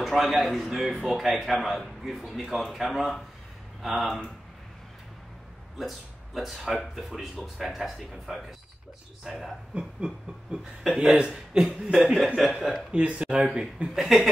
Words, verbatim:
Trying out his new four K camera, beautiful Nikon camera. Um, let's let's hope the footage looks fantastic and focused. Let's just say that. Yes, he is still hoping.